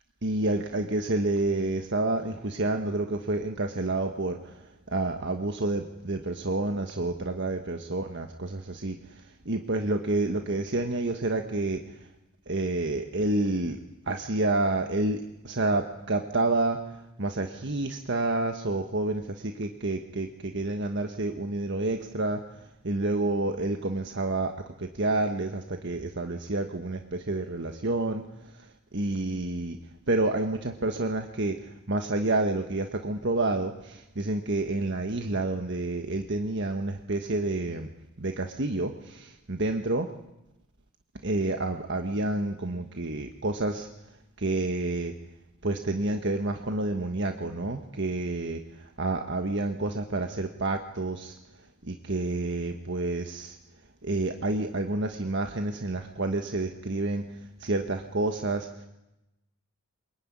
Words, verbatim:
y al, al que se le estaba enjuiciando creo que fue encarcelado por ah, abuso de, de personas o trata de personas, cosas así. Y pues lo que, lo que decían ellos era que eh, él hacía, él, o sea, captaba masajistas o jóvenes así que, que, que, que querían ganarse un dinero extra y luego él comenzaba a coquetearles hasta que establecía como una especie de relación y pero hay muchas personas que más allá de lo que ya está comprobado dicen que en la isla donde él tenía una especie de, de castillo dentro eh, hab- habían como que cosas que pues tenían que ver más con lo demoníaco, ¿no? Que ha- habían cosas para hacer pactos y que pues eh, hay algunas imágenes en las cuales se describen ciertas cosas